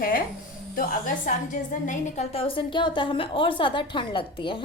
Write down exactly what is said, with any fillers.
है, तो अगर सन जिस दिन नहीं निकलता उस दिन क्या होता है, हमें और ज़्यादा ठंड लगती है।